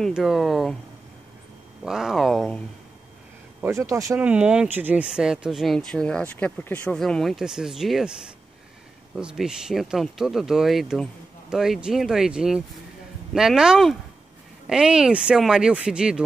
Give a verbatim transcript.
Lindo! Uau! Hoje eu tô achando um monte de insetos, gente. Acho que é porque choveu muito esses dias. Os bichinhos estão tudo doido. Doidinho, doidinho. Não é não? Hein, seu Mario fedido?